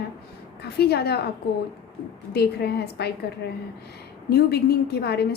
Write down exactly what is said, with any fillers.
काफ़ी ज़्यादा आपको देख रहे हैं, स्पाइक कर रहे हैं। न्यू बिगनिंग के बारे में